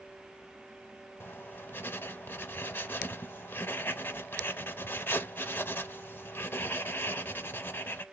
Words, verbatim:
(no speech)